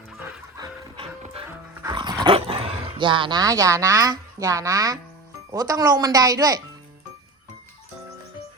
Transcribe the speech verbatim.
อย่านะอย่านะอย่านะโอ้ต้องลงบันไดด้วย